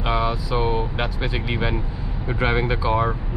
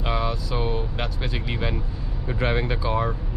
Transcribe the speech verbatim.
Uh, so that's basically when you're driving the car,